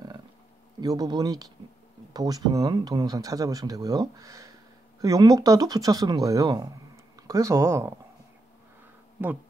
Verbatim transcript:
이 부분이 보고 싶으면 동영상 찾아보시면 되고요. 용목다도 붙여 쓰는 거예요. 그래서 뭐